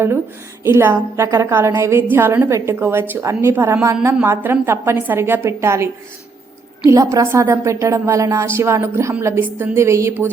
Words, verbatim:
ఇలా రకరకాల నైవేద్యాలను పెట్టుకోవచ్చు. అన్ని పరమాన్నం మాత్రం తప్పనిసరిగా పెట్టాలి. ఇలా ప్రసాదం పెట్టడం వలన శివ అనుగ్రహం లభిస్తుంది. వెయ్యి పూజ